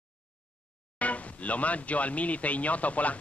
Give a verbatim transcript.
L'omaggio al milite ignoto polacco.